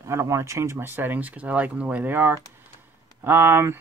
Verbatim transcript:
I don't want to change my settings because I like them the way they are. Um,